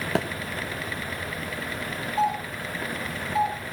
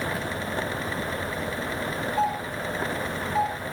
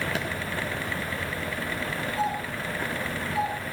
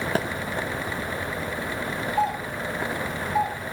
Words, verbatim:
(no speech)